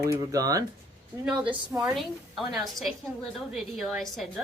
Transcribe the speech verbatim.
We were gone? No, this morning when I was taking a little video, I said,